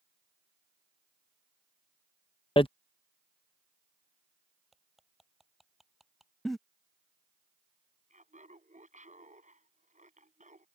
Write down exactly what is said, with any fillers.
(no speech)